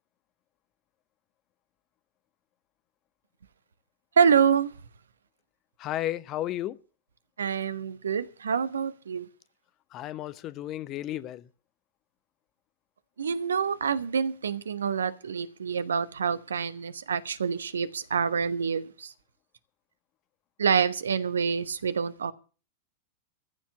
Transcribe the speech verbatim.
Hello, Hi, how are you? I'm good. How about you? I'm also doing really well. You know, I've been thinking a lot lately about how kindness actually shapes our lives, lives in ways we don't often.